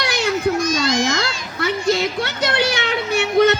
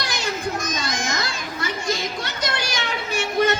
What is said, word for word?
சுமந்தாயா? அங்கே கொஞ்சம் விளையாடும் எங்குல